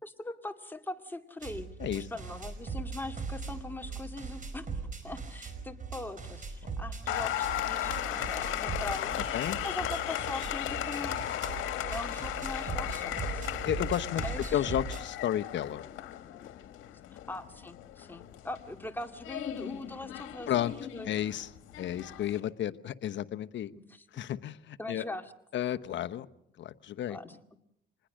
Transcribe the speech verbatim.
Mas também pode ser, pode ser por aí. É Mas isso. pronto, nós às vezes temos mais vocação para umas coisas do que, do que para outras. Há jogos de praia. Ok. Mas até passar a música não é um jogo que não é relaxante. Eu, eu gosto muito Mas, daqueles jogos de storyteller. ah, sim, sim. Ah, eu por acaso joguei o The Last of Us. Pronto, é isso. É isso que eu ia bater. É exatamente aí. Também É, jogaste? ah, claro, claro que joguei. Claro.